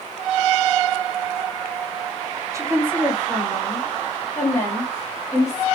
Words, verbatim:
She considered for a moment, and then, in